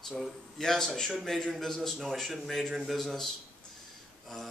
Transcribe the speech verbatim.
So yes, I should major in business. No, I shouldn't major in business.